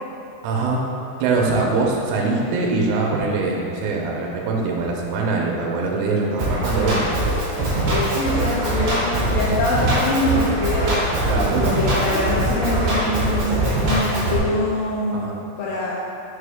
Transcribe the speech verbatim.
Ajá, claro, o sea, vos saliste y ya ponerle, no sé, a ver, ¿cuánto tiempo de la semana? El, o el otro día ya estabas trabajando de vuelta. Sí, era como que me quedaba trabajando y quería Claro, como que la relación con mis amigos, como que no tenía mucho tiempo Ajá. para